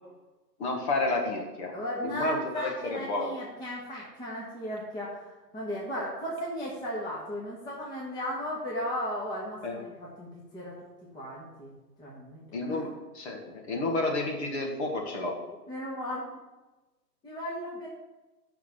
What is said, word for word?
Non fare la tirchia, Oh, che poi non non deve fare essere la buono. tirchia, faccia la tirchia. Va bene, guarda, forse mi hai salvato, non so come andiamo, però oh, al massimo Eh, mi porto impazzire a tutti quanti. Cioè, non è il, che... num- se- il numero dei vigili del fuoco ce l'ho. Meno male. Ti voglio bene.